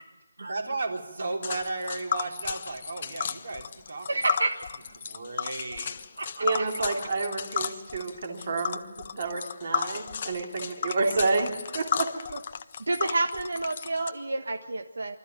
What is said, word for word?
That's why I was so glad I already watched it. I was like, oh yeah, you guys keep talking. Great. And it's like, I refuse to confirm or deny anything that you were saying. Does it happen in the hotel, Ian? I can't say.